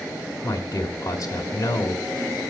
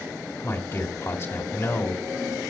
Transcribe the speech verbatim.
My dear Cosmo, no!